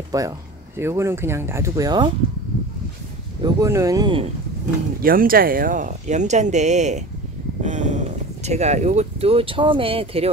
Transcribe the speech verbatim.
예뻐요. 요거는 그냥 놔두고요. 요거는 음, 염자예요. 염자인데 음, 제가 요것도 처음에 데려